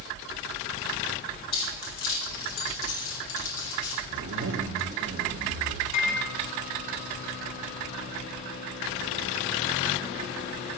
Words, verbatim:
(no speech)